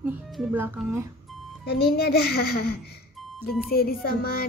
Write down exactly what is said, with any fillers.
nih di belakangnya. Dan ini ada Bling Sadie sama